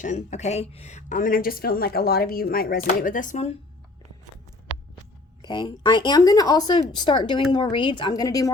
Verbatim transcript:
okay? Um, and I'm just feeling like a lot of you might resonate with this one. Okay, I am going to also start doing more reads. I'm going to do more